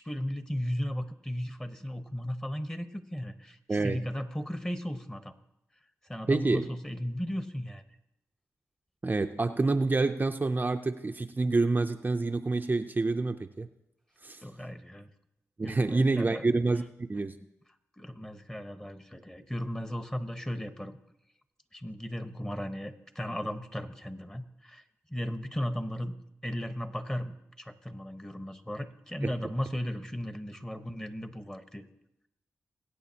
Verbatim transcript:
Böyle milletin yüzüne bakıp da yüz ifadesini okumana falan gerek yok yani. İstediği Evet. kadar poker face olsun adam. Sen adamın nasıl Peki, olsa elini biliyorsun yani. evet, aklına bu geldikten sonra artık fikrini görünmezlikten zihin okumayı çev çevirdin mi peki? Yok hayır ya. Görünmezlik Yine ben hala görünmezlik mi biliyorsun? görünmezlik hala daha güzel ya. Görünmez olsam da şöyle yaparım. Şimdi giderim kumarhaneye, bir tane adam tutarım kendime. Giderim bütün adamların ellerine bakarım çaktırmadan görünmez olarak. Kendi adamıma söylerim şunun elinde şu var, bunun elinde bu var diye.